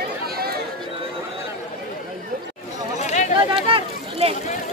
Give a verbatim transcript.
ले